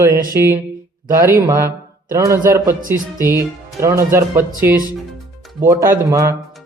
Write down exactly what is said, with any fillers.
એંશી, ધારીમાં ત્રણ હજાર પચીસથી ત્રણ હજાર પચીસ, બોટાદમાં